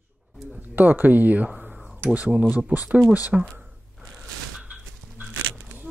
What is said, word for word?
Так і є. Ось воно запустилося.